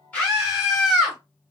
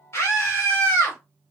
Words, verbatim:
(no speech)